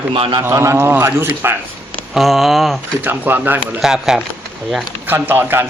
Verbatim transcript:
คือมานั้นตอนนั้นผมอายุสิบแปดอ๋อคือจำความได้หมดเลยครับครับขออนุญาตขั้นตอนการ